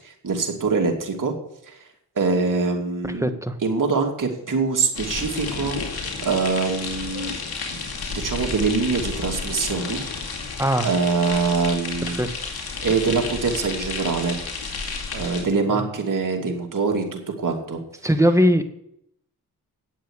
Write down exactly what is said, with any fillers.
del settore elettrico, ehm, Perfetto. in modo anche più specifico, ehm, diciamo delle linee di trasmissione, Ah, ehm, perfetto. e della potenza in generale, eh, delle macchine, dei motori, tutto quanto. Studiavi